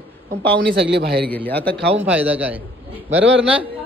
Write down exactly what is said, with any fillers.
पण पाहुणी सगळी बाहेर गेली, आता खाऊन फायदा काय, बरोबर ना?